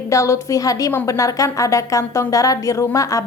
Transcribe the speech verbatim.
Ibda Lutfi Hadi membenarkan ada kantong darah di rumah